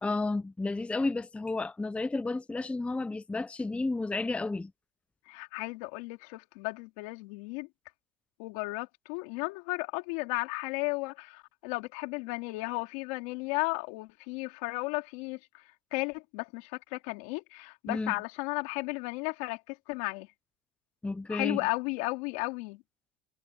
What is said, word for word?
اه لذيذ قوي، بس هو نظريه البودي سبلاش ان هو ما بيثبتش دي مزعجه قوي. عايزة اقول لك شفت بادي سبلاش جديد وجربته، يا نهار ابيض على الحلاوة. لو بتحب الفانيليا، هو في فانيليا وفي فراولة، في ش- تالت بس مش فاكرة كان ايه. بس امم. علشان انا بحب الفانيليا فركزت معاه. حلو اوكي. قوي قوي قوي.